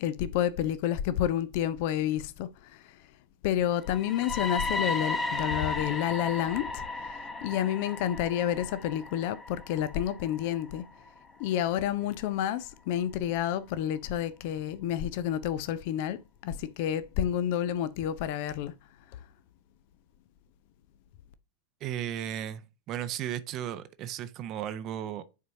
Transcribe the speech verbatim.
el tipo de películas que por un tiempo he visto. Pero también mencionaste lo de, lo de La La Land, y a mí me encantaría ver esa película porque la tengo pendiente. Y ahora mucho más me ha intrigado por el hecho de que me has dicho que no te gustó el final, así que tengo un doble motivo para verla. Eh, bueno, sí, de hecho, eso es como algo